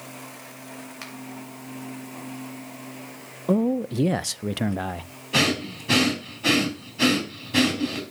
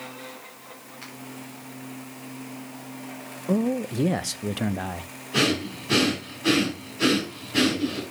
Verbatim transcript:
Oh, yes, returned I.